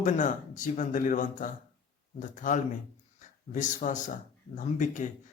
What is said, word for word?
ಯೋಬನ ಜೀವನದಲ್ಲಿರುವಂಥ ಒಂದು ತಾಳ್ಮೆ, ವಿಶ್ವಾಸ, ನಂಬಿಕೆ